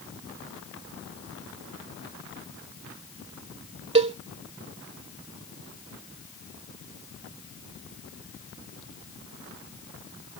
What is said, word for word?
(no speech)